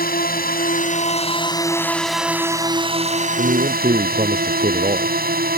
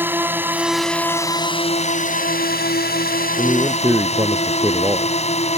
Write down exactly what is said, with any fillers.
I mean, in theory, Columbus could fit it all.